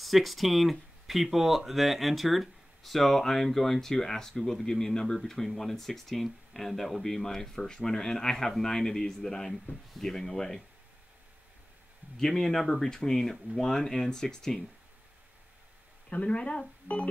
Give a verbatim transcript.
sixteen people that entered. So I'm going to ask Google to give me a number between one and sixteen, and that will be my first winner. And I have nine of these that I'm giving away. Give me a number between one and sixteen. Coming right up.